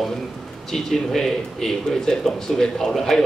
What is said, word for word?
我们基金会也会在董事会讨论，还有